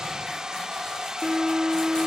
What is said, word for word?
(no speech)